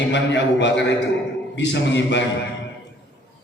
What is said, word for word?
Imannya Abu Bakar itu bisa mengimbangi